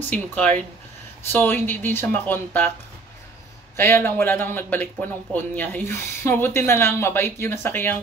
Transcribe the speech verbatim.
SIM card. So, hindi din siya makontak. Kaya lang wala nang nagbalik po ng phone niya. Mabuti na lang, mabait yung nasakyan